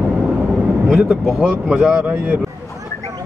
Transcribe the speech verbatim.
मुझे तो बहुत मजा आ रहा है ये